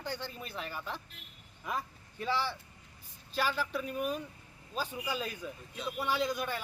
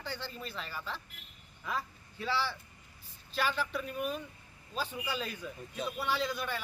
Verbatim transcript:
सारखी म्हैस आहे का आता? हा, तिला चार डॉक्टरनी मिळून वासरू काढलं हिचं. तिथं कोण आले का जोडायला?